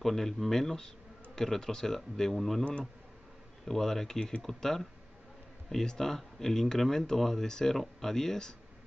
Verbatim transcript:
con el menos que retroceda de uno en uno. Le voy a dar aquí ejecutar. Ahí está, el incremento va de cero a diez.